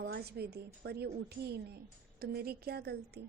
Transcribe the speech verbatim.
आवाज़ भी दी पर ये उठी ही नहीं, तो मेरी क्या गलती।